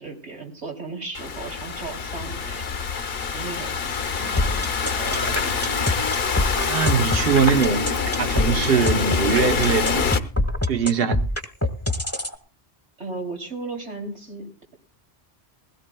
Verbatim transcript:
就是别人坐在那石头上照相。那你去过那种大城市，纽约之类的，旧金山？呃，我去过洛杉矶。